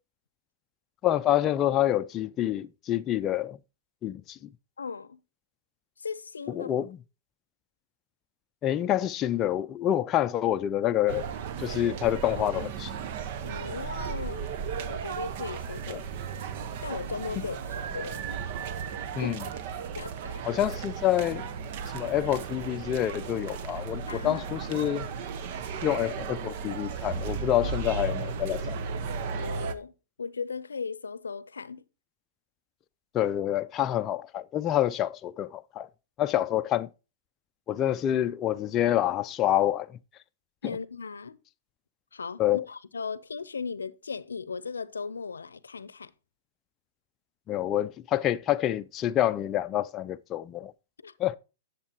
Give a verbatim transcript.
突然发现说它有基地基地的影集，嗯，是新的吗？我我诶应该是新的，我因为我看的时候我觉得那个就是它的动画都很新。嗯，好像是在什么 Apple T V 之类的就有吧。我我当初是用 Apple Apple T V 看，我不知道现在还有没有在那上面。我觉得可以搜搜看。对对对，它很好看，但是它的小说更好看。它小说看，我真的是我直接把它刷完。天哪，好，那对，我就听取你的建议，我这个周末我来看看。没有问题。它可以它可以吃掉你两到三个周末。